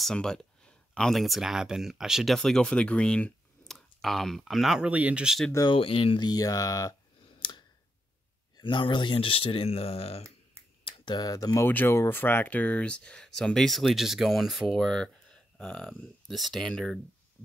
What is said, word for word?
awesome, but I don't think it's going to happen. I should definitely go for the green. Um, I'm not really interested, though, in the, uh, I'm not really interested in the, the, the Mojo refractors, so I'm basically just going for, um, the standard